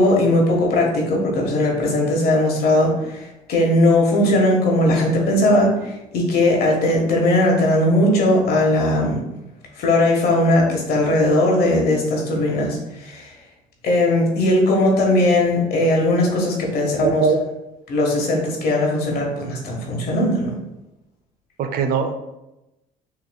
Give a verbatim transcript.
y muy poco práctico, porque pues en el presente se ha demostrado que no funcionan como la gente pensaba y que alter, terminan alterando mucho a la flora y fauna que está alrededor de, de estas turbinas. Eh, y el cómo también eh, algunas cosas que pensamos los sesenta que van a funcionar, pues no están funcionando, ¿no? ¿Por qué no?